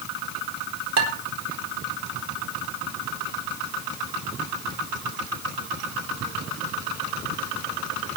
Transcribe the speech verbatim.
(no speech)